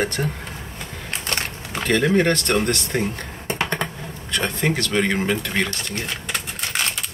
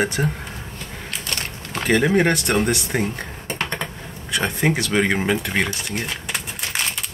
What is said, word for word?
better. Okay, let me rest it on this thing, which I think is where you're meant to be resting it.